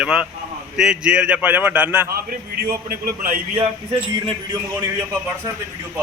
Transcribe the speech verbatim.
ਜਮਾ ਤੇ ਜੇਰ ਜਪਾ ਜਮਾ ਡਨ ਆ। ਹਾਂ ਵੀਰੇ ਵੀਡੀਓ ਆਪਣੇ ਕੋਲੇ ਬਣਾਈ ਵੀ ਆ, ਕਿਸੇ ਵੀਰ ਨੇ ਵੀਡੀਓ ਮੰਗਾਉਣੀ ਹੋਈ ਆਪਾਂ WhatsApp ਤੇ ਵੀਡੀਓ